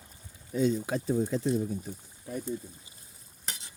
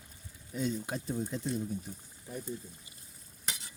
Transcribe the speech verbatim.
এই কাটতে হবে কাটতে যাবে কিন্তু তাই তো